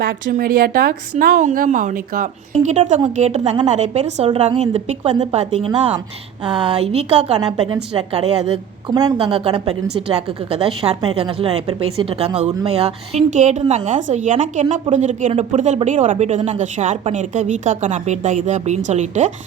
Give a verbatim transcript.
Back to media tax. நான் உங்கள் மௌனிகா. என்கிட்ட ஒருத்தவங்க கேட்டிருந்தாங்க, நிறைய பேர் சொல்கிறாங்க இந்த பிக் வந்து பார்த்தீங்கன்னா வீக்காக்கான ப்ரெக்னன்சி ட்ராக் கிடையாது, குமரன் கங்காக்கான ப்ரெக்னன்சி ட்ராக்குக்கு தான் ஷேர் பண்ணியிருக்காங்க சொல்லி நிறைய பேர் பேசிகிட்டு இருக்காங்க. அது உண்மையா அப்படின்னு கேட்டிருந்தாங்க. ஸோ எனக்கு என்ன புரிஞ்சிருக்கு, என்னோட புரிதல் படி ஒரு அப்டேட் வந்து நாங்கள் ஷேர் பண்ணியிருக்கேன். வீக்காக்கான அப்டேட் தான் இது அப்படின்னு சொல்லிட்டு